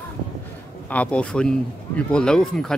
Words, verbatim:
Aber von überlaufen kann